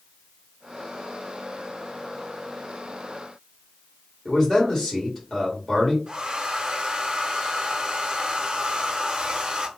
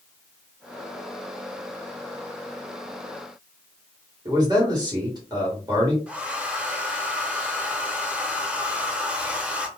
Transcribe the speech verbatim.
It was then the seat of Barney